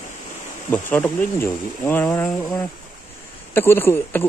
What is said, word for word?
Bos, sodok dia juga. Orang-orang, orang. Takut, takut, takut.